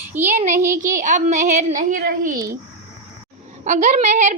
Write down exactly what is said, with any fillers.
ये नहीं कि अब मेहर नहीं रही। अगर मेहर